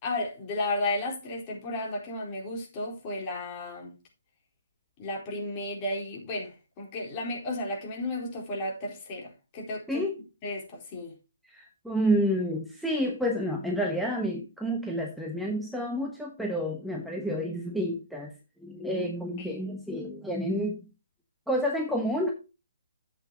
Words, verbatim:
A ver, de la verdad de las tres temporadas la que más me gustó fue la, la primera y bueno, aunque la me- o sea, la que menos me gustó fue la tercera. ¿Qué te, qué ¿Sí? de esta? Sí. Mm, sí, pues no, en realidad a mí como que las tres me han gustado mucho, pero me han parecido distintas. Eh, como que sí, tienen cosas en común,